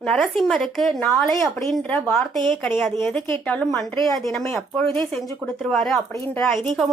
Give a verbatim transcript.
நரசிம்மருக்கு நாளை அப்படின்ற வார்த்தையே கிடையாது. எது கேட்டாலும் அன்றைய தினமே அப்பொழுதே செஞ்சு கொடுத்துருவாரு அப்படின்ற ஐதீகம்